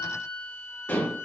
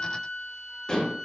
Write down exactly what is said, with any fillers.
(no speech)